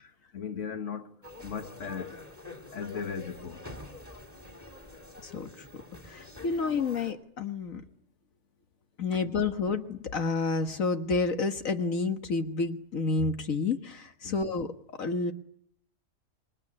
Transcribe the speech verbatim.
I mean, there are not much parrots as there were before. So true. You know, in my um, neighborhood, uh, so there is a neem tree, big neem tree. So